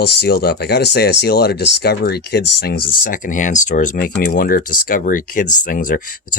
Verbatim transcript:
sealed up. I gotta say, I see a lot of Discovery Kids things at secondhand stores, making me wonder if Discovery Kids things are the